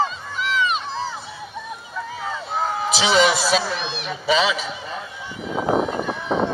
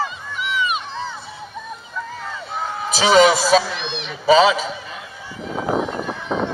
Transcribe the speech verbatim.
two oh five back.